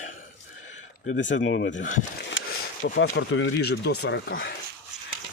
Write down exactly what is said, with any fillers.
п'ятдесят міліметрів. По паспорту він ріже до сорока.